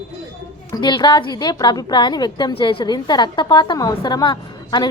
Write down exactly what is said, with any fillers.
దిల్ రాజు ఇదే అభిప్రాయాన్ని వ్యక్తం చేశారు. ఇంత రక్తపాతం అవసరమా అని